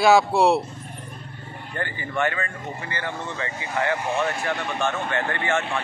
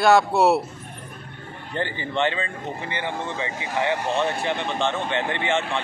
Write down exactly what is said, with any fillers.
आपको यार environment open air हम लोगों ने बैठ के खाया, बहुत अच्छा। मैं बता रहा हूँ वेदर भी आज